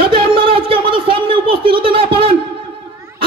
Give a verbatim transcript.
যাতে আপনারা আজকে আমাদের সামনে উপস্থিত হতে না পারেন,